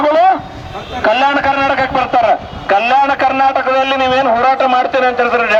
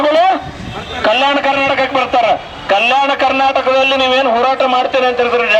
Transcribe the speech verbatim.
ಕಲ್ಯಾಣ ಕರ್ನಾಟಕಕ್ಕೆ ಬರ್ತಾರ. ಕಲ್ಯಾಣ ಕರ್ನಾಟಕದಲ್ಲಿ ನೀವೇನು ಹೋರಾಟ ಮಾಡ್ತೀರಿ ಅಂತ ಹೇಳಿದ್ರೆ